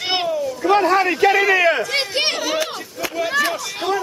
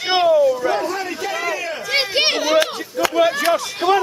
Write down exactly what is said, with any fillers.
Come on, Harry, get in here! Good work, good work, Josh. Come on.